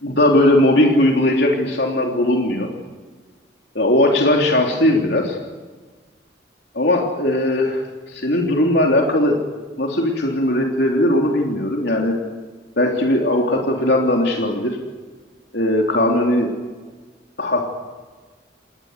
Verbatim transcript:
da böyle mobbing uygulayacak insanlar bulunmuyor. Ya, o açıdan şanslıyım biraz. Ama e, senin durumla alakalı nasıl bir çözüm üretilebilir onu bilmiyorum. Yani belki bir avukata falan danışılabilir. E, kanuni hak